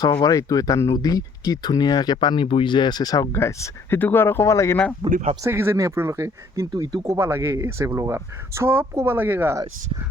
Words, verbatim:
চাব পাৰে এইটো এটা নদী কি ধুনীয়াকৈ পানী বৈ যাই আছে চাওক গাইজ সেইটোকো আৰু ক'ব লাগে না বুলি ভাবছে কিজানি আপোনালোকে কিন্তু এইটো ক'ব লাগে এছে ব্লগাৰ চব ক'ব লাগে গাইজ